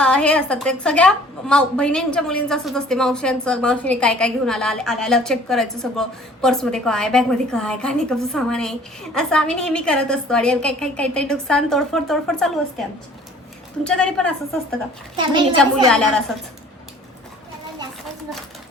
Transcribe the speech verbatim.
हे असतात ते सगळ्या माव बहिणींच्या मुलींचं असंच असते, मावश्यांचं मावशीने काय काय घेऊन आला आल्याला चेक करायचं सगळं, पर्समध्ये काय, बॅगमध्ये काय काय मेकअपचं सामान आहे, असं आम्ही नेहमी करत असतो. आणि काही काही काहीतरी नुकसान तोडफोड तोडफोड चालू असते आमची. तुमच्या घरी पण असंच असतं का बहिणीच्या मुली आल्यावर असंच?